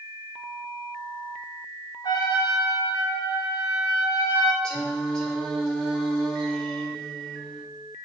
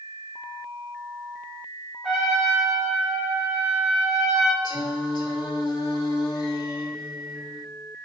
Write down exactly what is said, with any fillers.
Time.